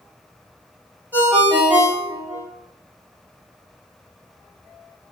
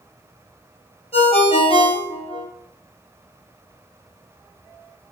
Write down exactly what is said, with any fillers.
(no speech)